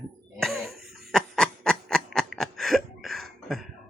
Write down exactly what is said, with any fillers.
Eh.